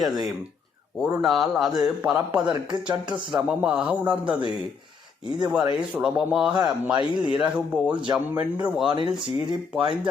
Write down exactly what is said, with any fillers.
ஒரு நாள் அது பறப்பதற்கு சற்று சிரமமாக உணர்ந்தது. இதுவரை சுலபமாக மயில் இறகு போல் ஜம்மென்று வானில் சீறி பாய்ந்த